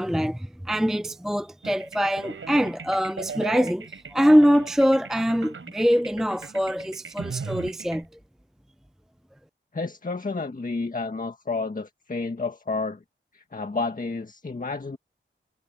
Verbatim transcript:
online, and it's both terrifying and uh, mesmerizing. I am not sure I am brave enough for his full stories yet. It's definitely uh, not for the faint of heart, uh, but it's imaginary.